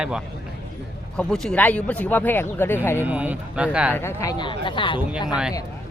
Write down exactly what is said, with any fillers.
ได้บ่เขาผู้ซื้อได้อยู่มันซื้อมาแพงมันก็ได้ขายได้น้อยราคาราคาขายหนาราคาสูงยังไง